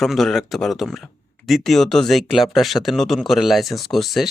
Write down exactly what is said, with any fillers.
Form ধরে রাখতে পারো তোমরা। দ্বিতীয়ত যেই ক্লাবটার সাথে নতুন করে লাইসেন্স করছে